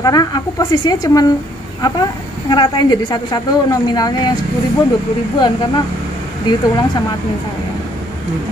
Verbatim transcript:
Karena aku posisinya cuman apa ngeratain jadi satu-satu nominalnya yang sepuluh ribuan, dua puluh ribuan karena dihitung ulang sama admin saya. Hmm.